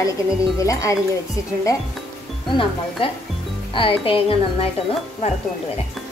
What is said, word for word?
കളിക്കുന്ന രീതിയിൽ അരിഞ്ഞു വെച്ചിട്ടുണ്ട്. നമ്മൾക്ക് തേങ്ങ നന്നായിട്ടൊന്ന് വറുത്തുകൊണ്ട് വരാം.